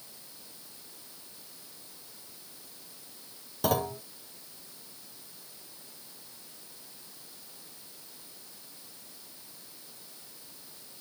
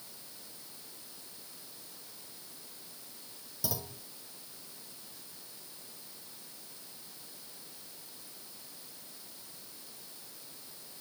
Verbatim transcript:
(no speech)